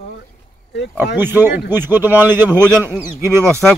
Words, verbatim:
अब कुछ तो कुछ को तो मान लीजिए भोजन की व्यवस्था